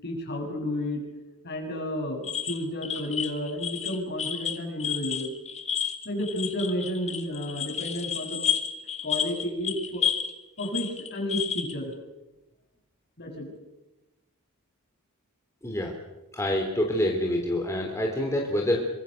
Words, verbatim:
teach how to do it, and uh, choose their career and become confident and individuals. Like the future nation uh, dependence on the quality if, of each and each teacher. That's it. Yeah, I totally agree with you. And I think that whether